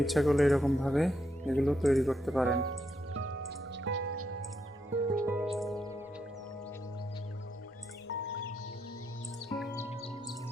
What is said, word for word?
ইচ্ছা করলে এরকমভাবে এগুলো তৈরি করতে পারেন।